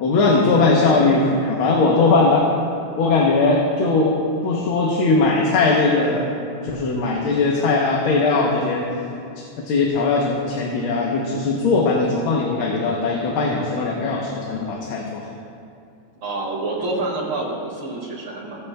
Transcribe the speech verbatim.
我不知道你做饭效率怎么样，反正我做饭吧，我感觉就不说去买菜这个，就是买这些菜啊、备料这些这些调料前提啊，就只是做饭在厨房里，我感觉要待一个半小时到两个小时才能把菜做好。啊，我做饭的话，我的速度其实还蛮